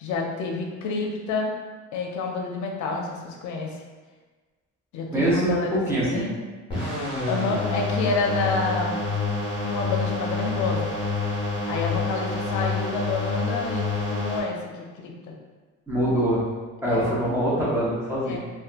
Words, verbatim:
Já teve Cripta, é, que é uma banda de metal, não sei se você conhece. Já teve Conheço uma banda um pouquinho, assim. Uhum. É que era da... uma banda chamada Nervosa. Aí a vocalista saiu da banda e ficou essa aqui, Cripta. Mudou. Aí ela É. formou uma outra banda sozinha. É.